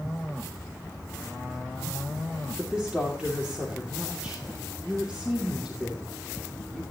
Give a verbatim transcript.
But this doctor has suffered much. You have seen him today.